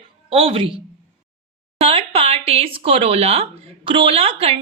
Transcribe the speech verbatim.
ovary. Third part is corolla. Corolla contains